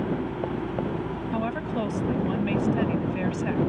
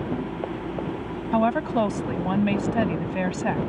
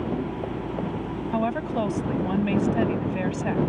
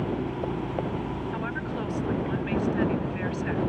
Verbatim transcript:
However closely one may study the fair sex,